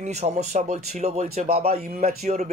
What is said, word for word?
সমস্যা বলছিল, বলছে বাবা ইম্যাচিওর